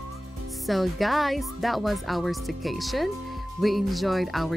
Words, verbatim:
So guys, that was our staycation. We enjoyed our